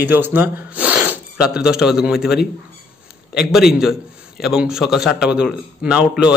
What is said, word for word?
এই অবস্থা রাত্রে দশটা বাজে ঘুমাইতে পারি একবার এনজয় এবং সকাল সাতটা বাজে না উঠলেও